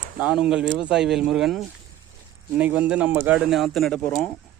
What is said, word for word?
நான் உங்கள் விவசாயி வேல்முருகன். இன்றைக்கி வந்து நம்ம காடு நாற்று நட போகிறோம்.